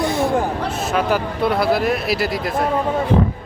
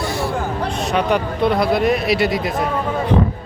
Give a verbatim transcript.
সাতাত্তর হাজারে এইটা দিতেছে।